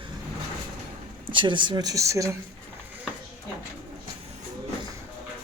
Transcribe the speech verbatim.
İçerisi müthiş serin.